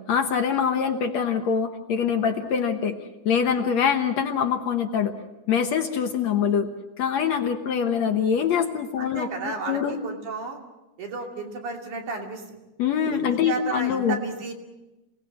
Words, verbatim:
ఆ! సరే మావయ్య అని పెట్టాననుకో, ఇక నేను బతికిపోయినట్టే. లేదనుకో వెంటనే మా అమ్మకి ఫోను చేత్తాడు. మెసేజ్ చూసింది అమ్ములు. కానీ నాకు రిప్లై ఇవ్వలేదు. అది ఏం చేస్తుంది ఫోన్‌లో అంతే కదా! ఒక్కసారి చూడు. వాళ్ళకి కొంచెం ఏదో కించపరిచినట్టు అనిపిస్తుంది. హ్మ్. అంటే ఎందుచేత వాళ్ళు ఇంత బిజీ